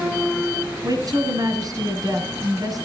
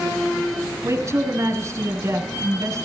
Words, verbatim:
Wait till the majesty of death invest